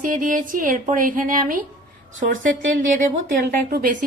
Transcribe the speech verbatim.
দিয়ে দিয়েছি। এরপর এখানে আমি সরষের তেল দিয়ে দেবো। তেলটা একটু বেশি